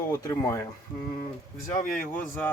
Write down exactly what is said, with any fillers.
Тримає. Взяв я його за